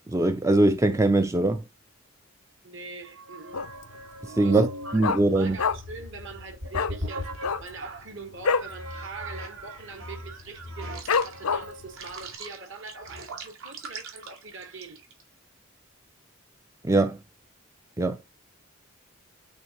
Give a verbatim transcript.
So, ich- also ich kenne keinen Menschen, oder? Nee, mm. Deswegen, was ist Also denn so mal dein. ganz schön, wenn man halt wirklich jetzt meine Abkühlung braucht, wenn man tagelang, wochenlang wirklich richtige Nächte hatte, dann ist es mal okay, aber dann halt auch einfach nur kurz und dann kann es auch wieder gehen. Ja, ja.